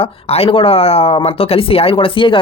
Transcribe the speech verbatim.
ఆయన కూడా మనతో కలిసి ఆయన కూడా సీఏ